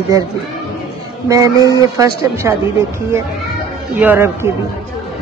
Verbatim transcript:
इधर भी मैंने ये फर्स्ट टाइम शादी देखी है यूरोप की भी।